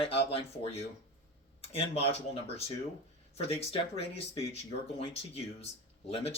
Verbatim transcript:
I outlined for you in module number two. For the extemporaneous speech, you're going to use limited